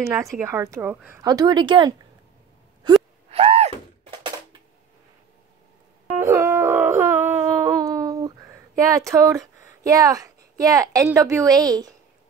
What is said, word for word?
Not take a hard throw. I'll do it again. Yeah, Toad. Yeah, yeah, N W A.